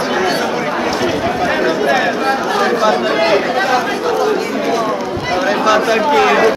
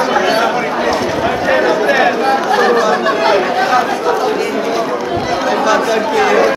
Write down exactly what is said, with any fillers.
L'avrei fatto anch'io.